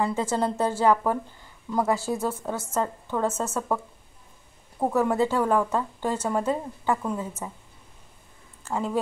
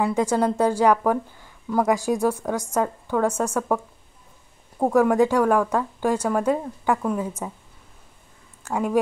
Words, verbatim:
आणि त्याच्यानंतर जे आपण मगाशी जो रस्सा थोडासा सपक कुकरमध्ये ठेवला होता तो ह्याच्यामध्ये टाकून घ्यायचा आहे आणि